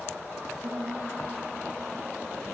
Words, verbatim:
(no speech)